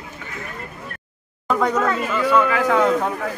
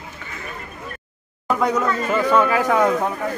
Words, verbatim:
Solo kayo sa, solo kayo.